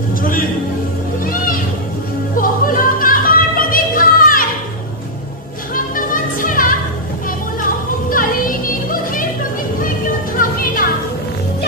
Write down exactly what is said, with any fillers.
চলি। বহুলোক আমার প্রতীক্ষায়। ঠান্ডা বাচ্চারা এমন অহংকারী নির্বোধের প্রতীক্ষায় কেউ থাকে না।